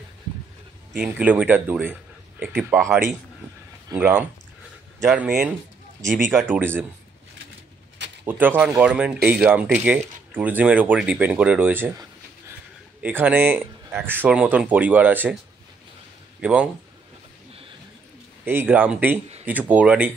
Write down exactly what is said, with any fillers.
তিন কিলোমিটার দূরে একটি পাহাড়ি গ্রাম, যার মেন জীবিকা ট্যুরিজম। উত্তরাখণ্ড গভর্নমেন্ট এই গ্রামটিকে ট্যুরিজমের ওপরে ডিপেন্ড করে রয়েছে। এখানে একশোর মতন পরিবার আছে এবং এই গ্রামটি কিছু পৌরাণিক